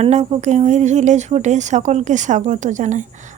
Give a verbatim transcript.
রান্না cooking with village ফুডে সকলকে স্বাগত জানাই।